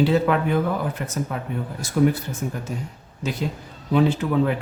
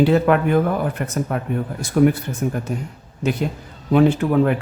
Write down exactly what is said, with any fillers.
Integer part भी होगा और फ्रैक्शन पार्ट भी होगा, इसको मिक्स फ्रैक्शन कहते हैं। देखिए one is to one by